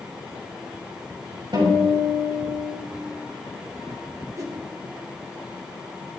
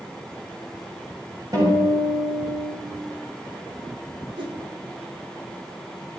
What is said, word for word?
(no speech)